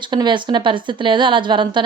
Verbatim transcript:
వేసుకుని వేసుకునే పరిస్థితి లేదు. అలా జ్వరంతో